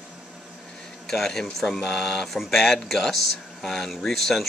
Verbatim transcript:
Got him from uh, from Bad Gus on Reef Central.